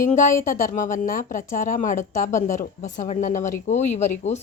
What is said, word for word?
ಲಿಂಗಾಯತ ಧರ್ಮವನ್ನು ಪ್ರಚಾರ ಮಾಡುತ್ತಾ ಬಂದರು. ಬಸವಣ್ಣನವರಿಗೂ ಇವರಿಗೂ